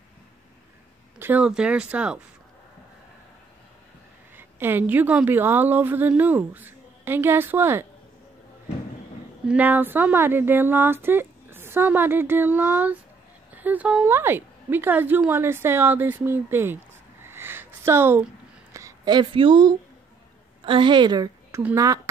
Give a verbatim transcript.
kill their self. And you're going to be all over the news. And guess what? Now somebody then lost it. Somebody then lost his own life. Because you want to say all these mean things. So, if you a hater, do not